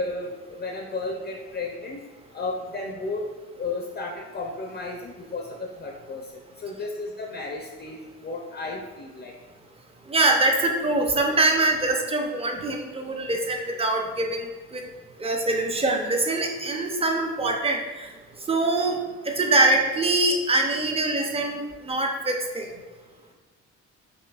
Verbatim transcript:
Uh, when a girl get pregnant, uh, then both uh, started compromising because of the third person. So this is the marriage stage. What I feel like. Yeah, that's a true. Sometimes I just uh, want him to listen without giving quick uh, solution. Listen in some important. So it's a directly I need you listen, not fix thing.